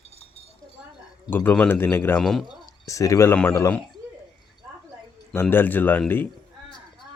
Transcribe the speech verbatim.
గుబ్రమనేదినె గ్రామం, సిరివెల్ల మండలం, నంద్యాల జిల్లా అండి.